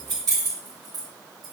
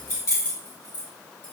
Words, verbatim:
(no speech)